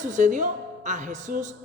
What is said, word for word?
sucedió a Jesús